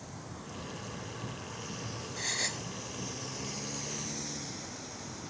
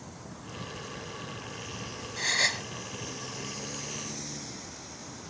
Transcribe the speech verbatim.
(no speech)